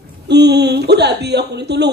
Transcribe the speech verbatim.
ó dàbí ọkùnrin tó lóun